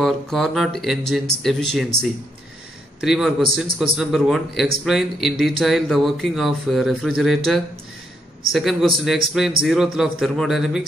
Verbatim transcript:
for Carnot engine's efficiency. Three more questions. Question number one, explain in detail the working of a refrigerator. Second question, explain zeroth law of thermodynamics.